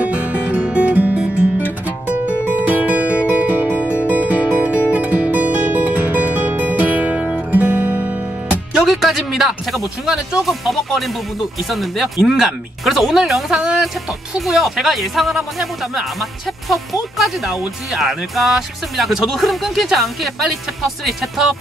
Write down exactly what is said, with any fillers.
여기까지입니다. 제가 뭐 중간에 조금 버벅거린 부분도 있었는데요. 인간미. 그래서 오늘 영상은 챕터 이고요. 제가 예상을 한번 해보자면 아마 챕터 사까지 나오지 않을까 싶습니다. 그래서 저도 흐름 끊기지 않게 빨리 챕터 삼, 챕터